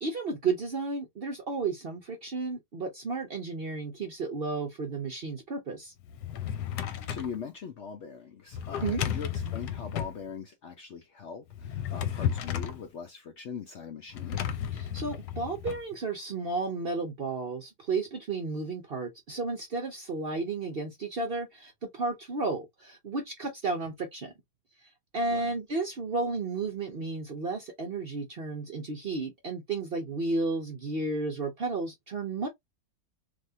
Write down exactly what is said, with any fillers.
Even with good design, there's always some friction, but smart engineering keeps it low for the machine's purpose. So you mentioned ball bearings. Uh, Mhm. could you explain how ball bearings actually help uh, parts move with less friction inside a machine? So, ball bearings are small metal balls placed between moving parts. So, instead of sliding against each other, the parts roll, which cuts down on friction. Right. And this rolling movement means less energy turns into heat, and things like wheels, gears, or pedals turn much